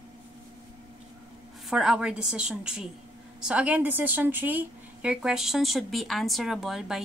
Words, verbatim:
for our decision tree. So again, decision tree, your question should be answerable by